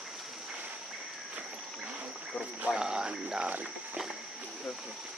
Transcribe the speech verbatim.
Kurban dan